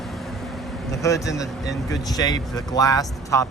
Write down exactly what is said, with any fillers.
The hood's in, the, in good shape, the glass, the top